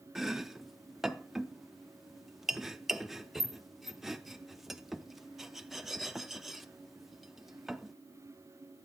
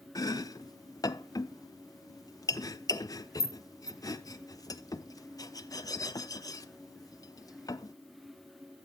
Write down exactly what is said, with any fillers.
(no speech)